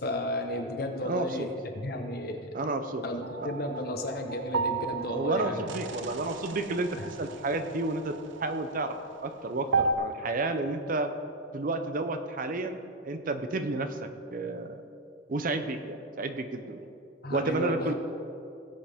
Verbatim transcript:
فيعني بجد أنا والله مبسوط. يعني أنا مبسوط. اتبسطت جدًا بالنصايح الجميلة دي بجد والله وأنا مبسوط يعني. بيك والله، وأنا مبسوط بيك اللي أنت تسأل في الحاجات دي، وإن أنت تحاول تعرف أكتر وأكتر عن الحياة، لإن أنت في الوقت دوّة حاليًا أنت بتبني نفسك، وسعيد بيك يعني، سعيد بيك جدًا، حبيبي وأتمنى لك ربنا كل